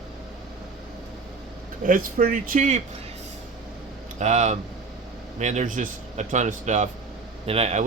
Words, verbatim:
It's pretty cheap. Um, man, there's just a ton of stuff. And I, I